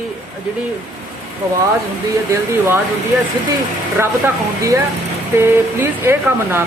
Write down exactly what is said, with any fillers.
ਜਿਹੜੀ ਆਵਾਜ਼ ਹੁੰਦੀ ਹੈ, ਦਿਲ ਦੀ ਆਵਾਜ਼ ਹੁੰਦੀ ਹੈ, ਸਿੱਧੀ ਰੱਬ ਤੱਕ ਹੁੰਦੀ ਹੈ। ਤੇ ਪਲੀਜ਼ ਇਹ ਕੰਮ ਨਾ